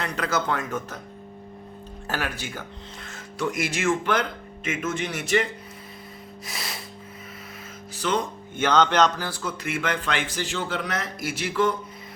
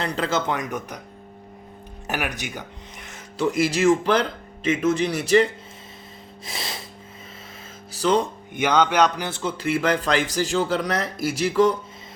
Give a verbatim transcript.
Enter का point होता है एनर्जी का। तो ईजी ऊपर, टी टू जी नीचे। सो so, यहाँ पे आपने उसको थ्री बाई फाइव से शो करना है ईजी को।